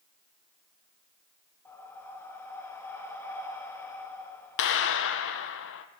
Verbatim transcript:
(no speech)